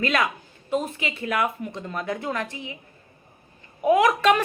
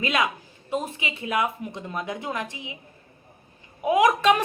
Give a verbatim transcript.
मिला तो उसके खिलाफ मुकदमा दर्ज होना चाहिए और कम